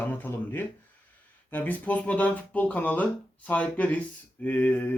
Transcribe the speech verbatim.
anlatalım diye. Yani biz Postmodern Futbol kanalı sahipleriyiz. Ee,